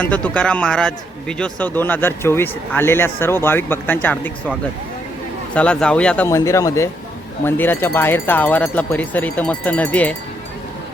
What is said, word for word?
संत तुकाराम महाराज बीजोत्सव दोन हजार चोवीस आलेल्या सर्व भाविक भक्तांचे हार्दिक स्वागत. चला जाऊया आता मंदिरामध्ये. मंदिराच्या बाहेरचा आवारातला परिसर, इथं मस्त नदी आहे.